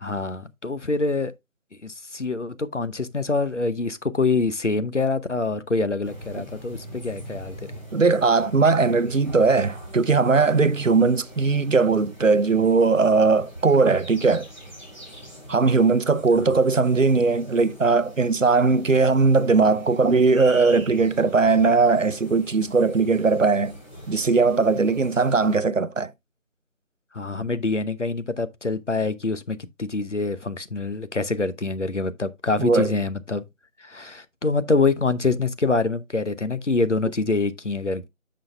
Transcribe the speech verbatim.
हाँ, तो फिर इसी तो कॉन्शियसनेस और ये इसको कोई सेम कह रहा था और कोई अलग अलग कह रहा था, तो इस पे क्या है ख्याल तेरे? देख, आत्मा एनर्जी तो है, क्योंकि हमें देख ह्यूमंस की क्या बोलते हैं जो कोर है, ठीक है। हम ह्यूमंस का कोर तो कभी समझे ही नहीं है, लाइक इंसान के हम ना दिमाग को कभी रेप्लिकेट कर पाए ना ऐसी कोई चीज को रेप्लिकेट कर पाए हैं जिससे कि हमें पता चले कि इंसान काम कैसे करता है। हाँ, हमें डीएनए का ही नहीं पता चल पाया है कि उसमें कितनी चीज़ें फंक्शनल कैसे करती हैं करके, मतलब काफ़ी वो चीज़ें हैं मतलब। तो मतलब वही कॉन्शियसनेस के बारे में कह रहे थे ना कि ये दोनों चीज़ें एक ही हैं अगर।